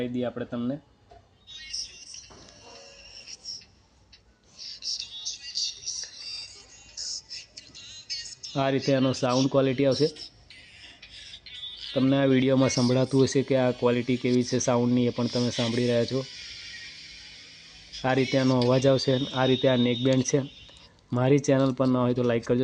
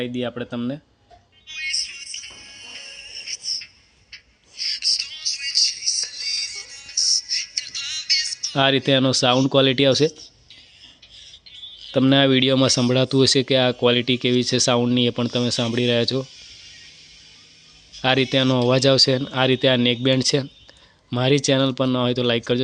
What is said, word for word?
કહી દઈએ આપણે તમને આ રીતે એનો સાઉન્ડ ક્વોલિટી આવશે। તમને આ વિડીયોમાં સંભળાતું હશે કે આ ક્વોલિટી કેવી છે સાઉન્ડની, એ પણ તમે સાંભળી રહ્યા છો। આ રીતે આનો અવાજ આવશે। આ રીતે આ નેક બેન્ડ છે। મારી ચેનલ પર ન હોય તો લાઈક કરજો।